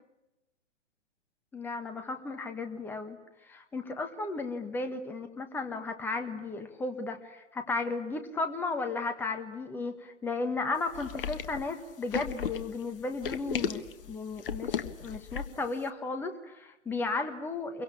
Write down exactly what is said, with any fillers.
لا أنا باخاف من الحاجات دي أوي. أنتِ أصلًا بالنسبة لِك إنِّك مثلًا لو هتعالجي الخوف ده، هتعالجيه بصدمة والّا هتعالجيه إيه؟ لإن أنا كنت شايفة ناس بجد يعني بالنسبة لي دول يعني مش مش ناس سويّة خالص، بيعالجوا